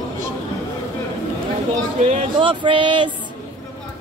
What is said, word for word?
Go, Frizz!